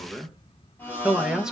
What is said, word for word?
Over. Oh, I asked